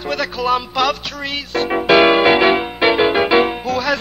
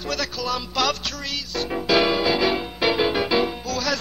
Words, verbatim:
with a clump of trees.